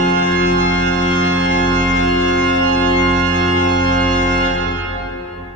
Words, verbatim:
(no speech)